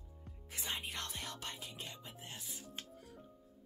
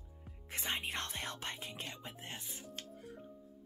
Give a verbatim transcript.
because I need all the help I can get with this.